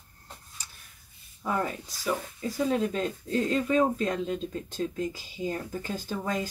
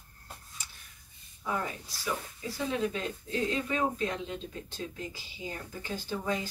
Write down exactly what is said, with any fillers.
Alright, so it's a little bit, it, it will be a little bit too big here because the waist